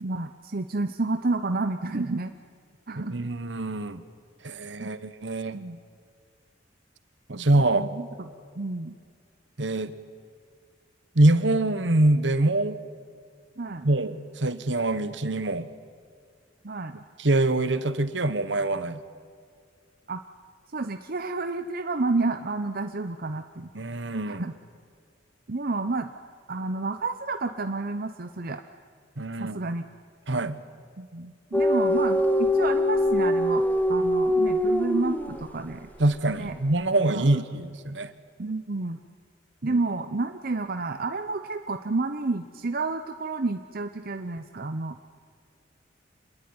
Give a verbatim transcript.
まあ、成長につながったのかなみたいなね。うーん。へえ。うん、じゃあ、なんか、うん、えー日本でも、はい、もう最近は道にもはい。気合を入れたときはもう迷わない。あ、そうですね。気合を入れてれば間に合、あの、大丈夫かなっていう。うーん。でも、まあ、あの、分かりづらかったら迷いますよ、そりゃ。うーん。さすがに。はい。うん、でも、まあ、一応ありますしね、あれも。あの、ね、Google マップとかで、確かに、日ね、本の方がいいそですよね。う、うん。でも、なんていうのかな、あれも結構たまに違うところに行っちゃうときあるじゃないですか。あの、